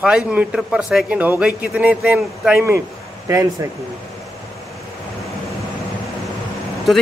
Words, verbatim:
Five metre पर second हो गई कितने टाइम में? Ten second.